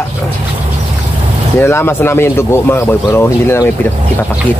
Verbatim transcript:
Nilalamas na namin yung dugo mga kaboy, pero hindi na namin ipapakita.